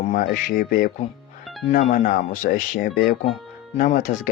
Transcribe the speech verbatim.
Ma ishee beeku nama naamusa ishee beeku nama tasgabbii